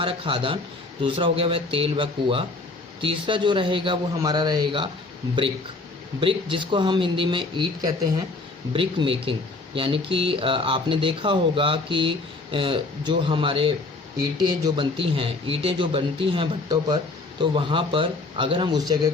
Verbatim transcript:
हमारा खादान, दूसरा हो गया वह तेल व कुआं, तीसरा जो रहेगा वो हमारा रहेगा ब्रिक। ब्रिक जिसको हम हिंदी में ईंट कहते हैं, ब्रिक मेकिंग, यानी कि आपने देखा होगा कि जो हमारे ईंटें जो बनती हैं ईंटें जो बनती हैं भट्टों पर, तो वहाँ पर अगर हम उस जगह